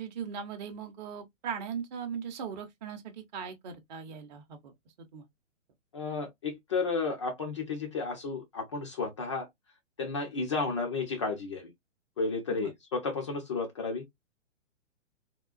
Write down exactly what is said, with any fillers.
जीवनामध्ये मग अ, प्राण्यांचा म्हणजे संरक्षणासाठी काय करता यायला हवं असं तुम्हाला वाटतं? अ, एकतर अ, आपण जिथे-जिथे असू, आपण स्वतः त्यांना इजा होणार नाही याची काळजी घ्यावी. पहिले तर हे बरं. स्वतःपासूनच सुरुवात करावी.